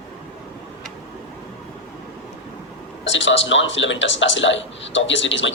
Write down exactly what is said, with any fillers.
As it was non-filamentous bacilli, the obviously it is my